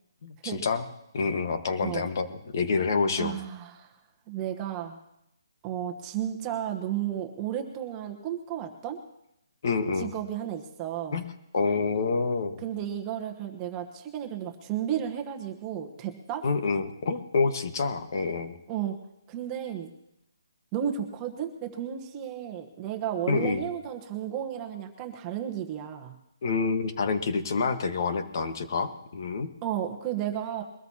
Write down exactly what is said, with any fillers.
진짜? 응, 응, 어떤 건데 어, 한번 얘기를 해보시오. 아, 내가, 어, 진짜 너무 오랫동안 꿈꿔왔던 응, 직업이 하나 있어. 응. 오, 근데 이거를 그- 내가 최근에 그래도 막 준비를 해가지고 응, 됐다? 응. 어? 오, 진짜? 어, 어. 어, 근데 너무 좋거든? 근데 동시에 내가 응, 원래 응. 해오던 전공이랑은 약간 다른 길이야. 음, 다른 길이지만 되게 원했던 직업. 음, 어, 그 내가